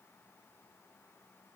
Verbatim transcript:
(no speech)